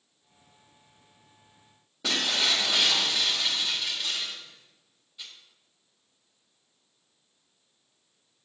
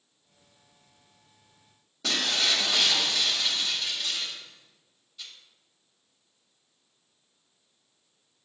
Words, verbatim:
(no speech)